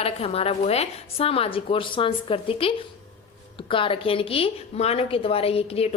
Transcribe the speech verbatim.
कारक हमारा वो है सामाजिक और सांस्कृतिक कारक, यानी कि मानव के द्वारा ये क्रिएट